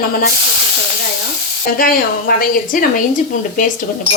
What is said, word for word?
நம்ம நறுக்கி வச்சிருக்க வெங்காயம் வெங்காயம் வதங்கிடுச்சு. நம்ம இஞ்சி பூண்டு பேஸ்ட் கொஞ்சம்